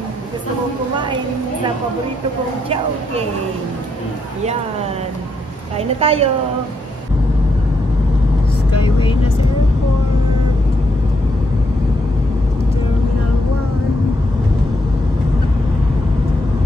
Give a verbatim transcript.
Gusto kong kumain sa paborito kong Chowking. Yan. Kain na tayo. Skyway na sa airport. Terminal one.